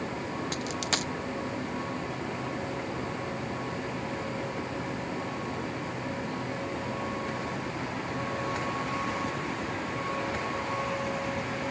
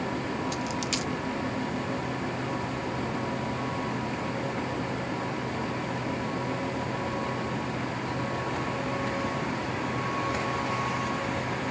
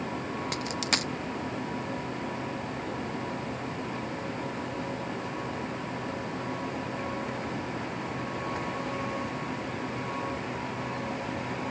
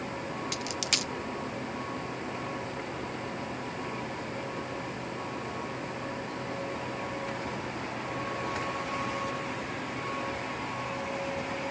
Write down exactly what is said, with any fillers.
(no speech)